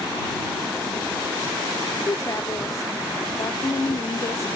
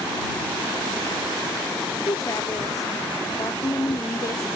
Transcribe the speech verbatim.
Two travelers walking in the main gate